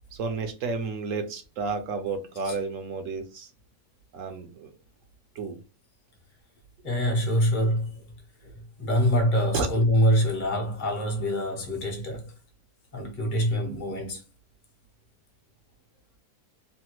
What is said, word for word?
So next time let's talk about college memories and too. Yeah, yeah, sure, sure. Done, but uh, school memories will al- always be the sweetest uh, and cutest mem- moments.